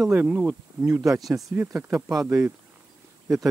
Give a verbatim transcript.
Ну вот неудачно свет как-то падает. Это